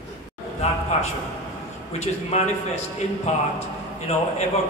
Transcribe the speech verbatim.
that passion, which is manifest in part in our ever